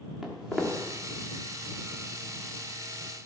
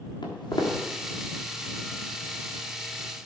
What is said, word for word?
(no speech)